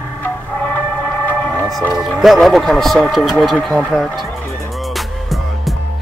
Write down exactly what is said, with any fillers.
That level kind of sucked. It was way too compact.